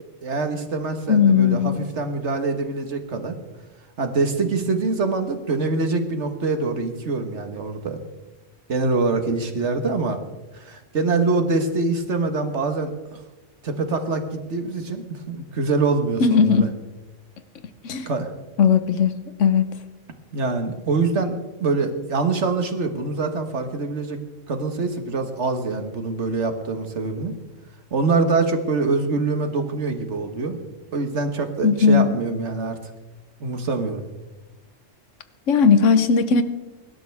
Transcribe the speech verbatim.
Eğer istemezsen de böyle Hmm. hafiften müdahale edebilecek kadar. Ha, destek istediğin zaman da dönebilecek bir noktaya doğru itiyorum yani orada. Genel olarak ilişkilerde ama genelde o desteği istemeden bazen tepe taklak gittiğimiz için güzel olmuyor sonları. Ka- Olabilir. Evet. Yani o yüzden böyle yanlış anlaşılıyor. Bunu zaten fark edebilecek kadın sayısı biraz az yani bunun böyle yaptığımın sebebini. Onlar daha çok böyle özgürlüğüme dokunuyor gibi oluyor. O yüzden çok Hı da şey hı. yapmıyorum yani artık. Umursamıyorum. Yani karşındakine